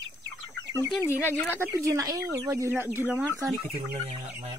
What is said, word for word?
Mungkin jinak-jinak tapi jinaknya apa jinak gila makan. Ini keturunannya Maya